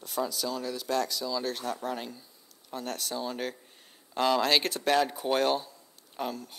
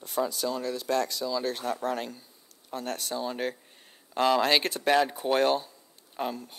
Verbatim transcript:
the front cylinder. This back cylinder is not running on that cylinder. Um, I think it's a bad coil. I'm